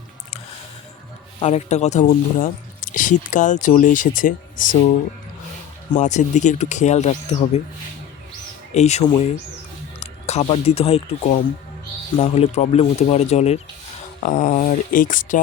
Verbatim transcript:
আর একটা কথা বন্ধুরা, শীতকাল চলে এসেছে, সো মাছের দিকে একটু খেয়াল রাখতে হবে। এই সময়ে খাবার দিতে হয় একটু কম, না হলে প্রবলেম হতে পারে জলের। আর এক্সট্রা